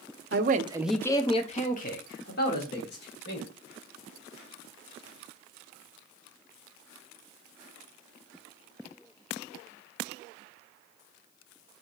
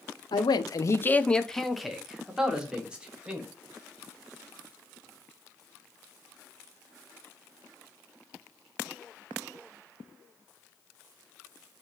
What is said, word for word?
I went, and he gave me a pancake, about as big as two fingers.